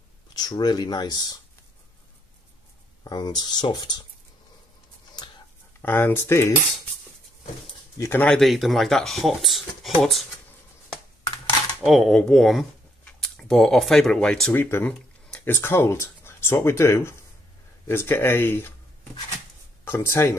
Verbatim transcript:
It's really nice and soft. And these, you can either eat them like that, hot, hot, or, or warm, but our favourite way to eat them is cold. So what we do is get a container